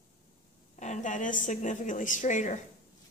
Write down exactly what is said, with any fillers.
And that is significantly straighter.